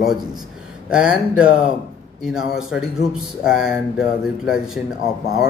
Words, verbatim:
technologies. And uh, in our study groups and uh, the utilization of our